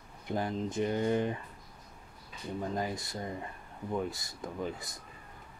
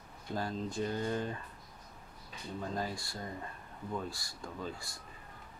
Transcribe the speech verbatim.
Flanger, humanizer, voice, the voice.